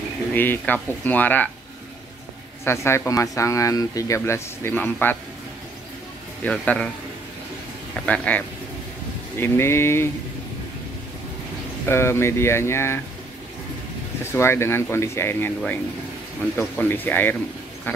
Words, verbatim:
Di Kapuk Muara selesai pemasangan tiga belas lima puluh empat filter F R F. Ini eh, medianya sesuai dengan kondisi airnya dua ini. Untuk kondisi air